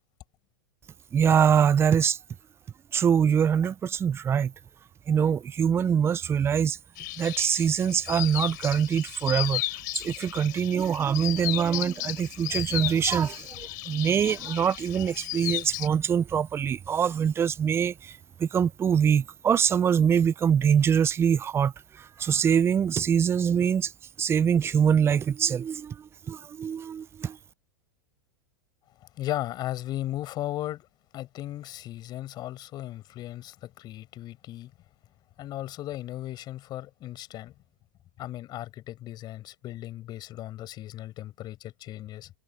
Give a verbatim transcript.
Yeah, that is true. You're one hundred percent right. You know, human must realize that seasons are not guaranteed forever. So if we continue harming the environment, I think future generations may not even experience monsoon properly, or winters may become too weak, or summers may become dangerously hot. So saving seasons means saving human life itself. Yeah, as we move forward, I think seasons also influence the creativity and also the innovation. For instant, I mean architect designs building based on the seasonal temperature changes,